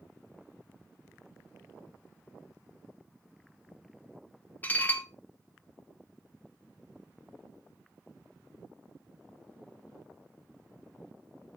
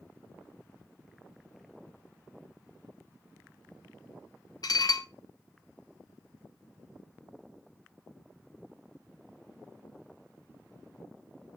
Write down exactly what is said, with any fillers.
(no speech)